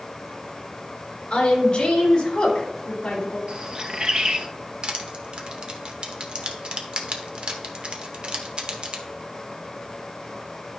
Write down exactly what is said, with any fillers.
I am James Hook, replied the boy.